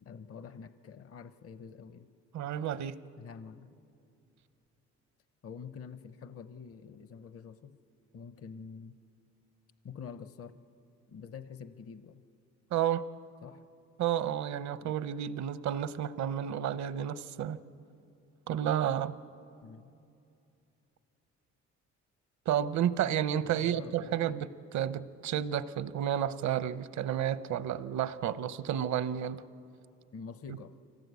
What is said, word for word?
ده انت واضح انك عارف فيروز قوي يعني. عيب عليك. لا ما هو ممكن انا في الحقبه دي زي ما بقول جورج وسوف، وممكن ممكن وائل جسار، بس ده يتحسب جديد برضه. اه صح. اه اه يعني يعتبر جديد بالنسبة للناس اللي احنا عمالين نقول عليها دي، ناس كلها. مم. طب انت يعني انت ايه اكتر اه حاجة بت بتشدك في الأغنية نفسها؟ الكلمات ولا اللحن ولا صوت المغني ولا؟ الموسيقى.